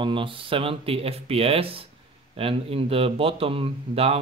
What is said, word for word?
on seventy F P S, and in the bottom down